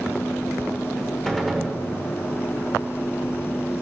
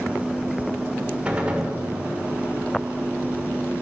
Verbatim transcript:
(no speech)